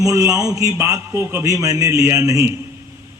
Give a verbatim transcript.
मुल्लाओं की बात को कभी मैंने लिया नहीं।